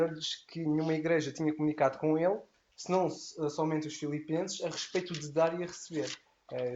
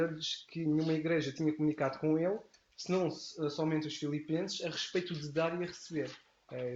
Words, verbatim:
que nenhuma igreja tinha comunicado com ele, senão somente os filipenses, a respeito de dar e a receber.